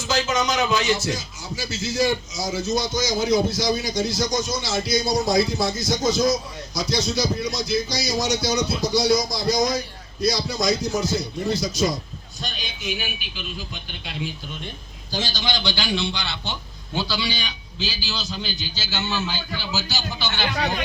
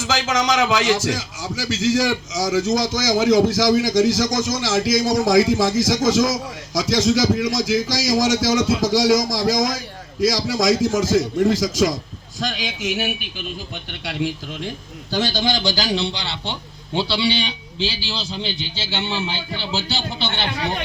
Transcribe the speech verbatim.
ભાઈ પણ અમારા ભાઈ જ છે. આપને બીજી જે રજૂઆત હોય અમારી ઓફિસ આવીને કરી શકો છો અને આરટીઆઈ માં પણ માહિતી માંગી શકો છો. અત્યાર સુધી ફિલ્ડમાં જે કંઈ અમારે તરફથી પગલાં લેવામાં આવ્યા હોય એ આપને માહિતી મળશે, મેળવી શકશો. સર એક વિનંતી કરું છું પત્રકાર મિત્રોને, તમે તમારા બધા નંબર આપો, હું તમને બે દિવસ અમે જે જે ગામમાં માહિતી બધા ફોટોગ્રાફ